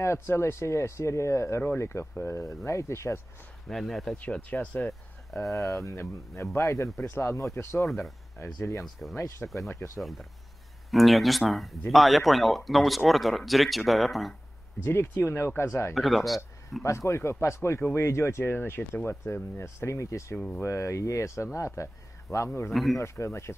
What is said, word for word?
Целая серия, серия роликов. Знаете, сейчас на, на этот счет. Сейчас э, Байден прислал notice order Зеленского. Знаете, что такое notice order? Нет, не знаю. Директив... А, я понял. Notice order, директив, да, я понял. Директивное указание. Что, поскольку, поскольку вы идете, значит, вот, стремитесь в ЕС и НАТО, вам нужно mm-hmm. немножко, значит,